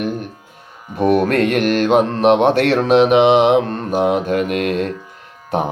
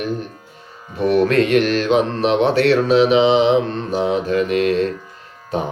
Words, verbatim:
ഭൂമിയിൽ വന്നവതീർണനാം നാഥനെ